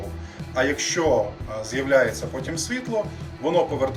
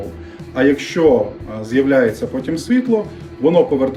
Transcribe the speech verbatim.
А якщо з'являється потім світло, воно повертається